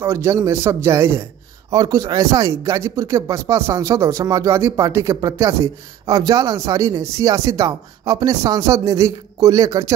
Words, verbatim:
और जंग में सब जायज़ है। और कुछ ऐसा ही गाजीपुर के बसपा सांसद और समाजवादी पार्टी के प्रत्याशी अफजाल अंसारी ने सियासी दांव अपने सांसद निधि को लेकर